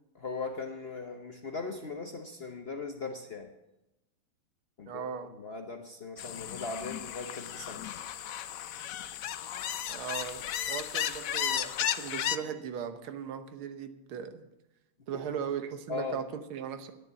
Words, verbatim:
هو كان مش مدرس في المدرسة، بس مدرس درس يعني. كان بيبقى اه. معاه درس مثلا من أولى إعدادي لغاية تالتة ثانوي. اه، هو اصلا برضه حتة إن في الواحد يبقى بيتكلم معاهم كتير دي بت- بتبقى حلوة أوي، تحس إنك على اه طول في مع نفسك.